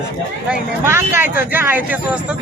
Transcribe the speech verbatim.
काही नाही, महाग काय जे आहे ते स्वस्त.